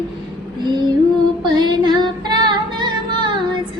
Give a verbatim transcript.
देऊ पण प्राण माझा